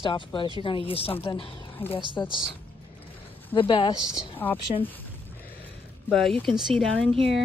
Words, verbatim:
stuff, but if you're going to use something, I guess that's the best option. But you can see down in here,